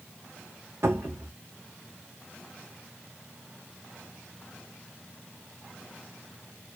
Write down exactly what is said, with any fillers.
(no speech)